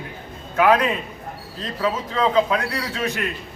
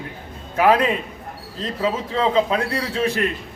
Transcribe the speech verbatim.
కానీ ఈ ప్రభుత్వం యొక్క పనితీరు చూసి